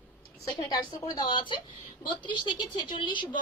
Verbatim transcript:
সেখানে টার্সেল করে দেওয়া আছে বত্রিশ থেকে ছেচল্লিশ